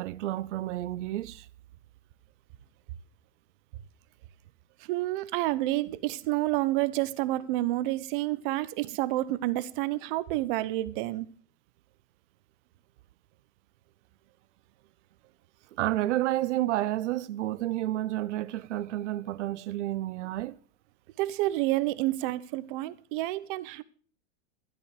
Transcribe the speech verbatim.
Reclam from Engage. Hmm, I agree. It's no longer just about memorizing facts, it's about understanding how to evaluate them. And recognizing biases both in human generated content and potentially in A I. That's a really insightful point. A I can